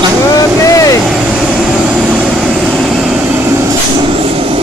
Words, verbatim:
Oke.